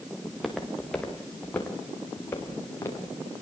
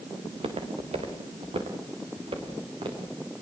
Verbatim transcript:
(no speech)